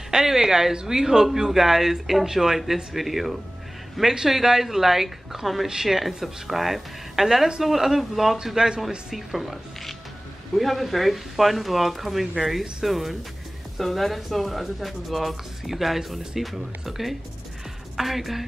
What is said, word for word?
Anyway guys, we hope you guys enjoyed this video. Make sure you guys like, comment, share, and subscribe, and let us know what other vlogs you guys want to see from us. We have a very fun vlog coming very soon, so let us know what other type of vlogs you guys want to see from us, okay? Alright guys.